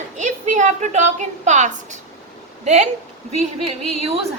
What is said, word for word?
If we have to talk in past, then we we, we use